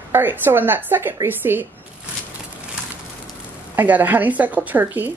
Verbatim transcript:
All right, so in that second receipt, I got a honeysuckle turkey,